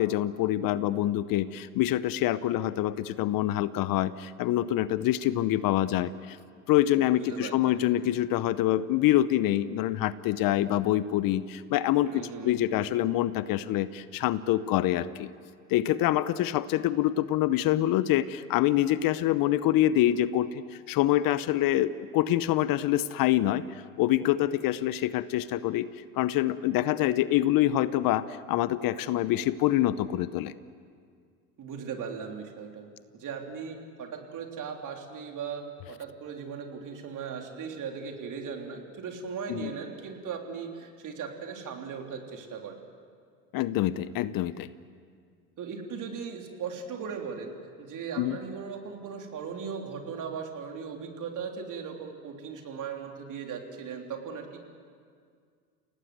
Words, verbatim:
যেমন পরিবার বা বন্ধুকে বিষয়টা শেয়ার করলে হয়তোবা কিছুটা মন হালকা হয় এবং নতুন একটা দৃষ্টিভঙ্গি পাওয়া যায়। প্রয়োজনে আমি বুঝতে কিছু পারছি। সময়ের জন্য কিছুটা হয়তোবা বিরতি নেই। ধরেন হাঁটতে যাই বা বই পড়ি বা এমন কিছু হুম, করি যেটা আসলে মনটাকে আসলে শান্ত করে আরকি। তো এই ক্ষেত্রে আমার কাছে সবচাইতে গুরুত্বপূর্ণ বিষয় হলো যে আমি নিজেকে আসলে মনে করিয়ে দেই যে কঠি সময়টা আসলে কঠিন সময়টা আসলে স্থায়ী নয়। অভিজ্ঞতা থেকে আসলে শেখার চেষ্টা করি। কারণ সেন দেখা যায় যে এগুলোই হয়তোবা আমাদেরকে একসময় বেশি পরিণত করে তোলে। বুঝতে পারলাম বিষয়টা। যে আপনি হঠাৎ করে চাপ আসলেই বা হঠাৎ করে জীবনে কঠিন সময় আসলেই সেটা থেকে হেরে যান না। কিছুটা সময় হুম। নিয়ে নেন কিন্তু আপনি সেই চাপটাকে সামলে ওঠার চেষ্টা করেন। একদমই তাই, একদমই তাই। তো একটু যদি স্পষ্ট করে বলেন যে হু, হু। আপনার কি কোনো রকম কোনো স্মরণীয় ঘটনা বা স্মরণীয় অভিজ্ঞতা আছে যে এরকম কঠিন সময়ের মধ্যে দিয়ে যাচ্ছিলেন তখন আরকি?